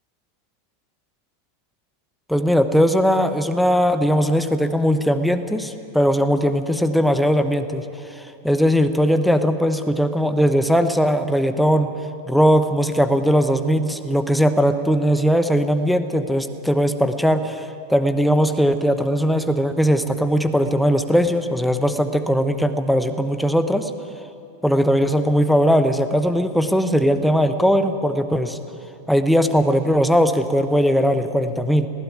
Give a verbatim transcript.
Pues mira, Teo es una, es una, digamos, una discoteca multiambientes, pero o sea, multiambientes es demasiados ambientes. Es decir, tú allá en Teatro puedes escuchar como desde salsa, reggaetón, rock, música pop de los dos mil, lo que sea, para tus necesidades hay un ambiente, entonces te puedes parchar. También digamos que Teatro es una discoteca que se destaca mucho por el tema de los precios, o sea, es bastante económica en comparación con muchas otras, por lo que también es algo muy favorable. Si acaso lo único costoso sería el tema del cover, porque pues hay días como por ejemplo los sábados que el cover puede llegar a valer cuarenta mil.